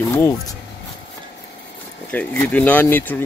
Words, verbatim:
removed. Okay, you do not need to remove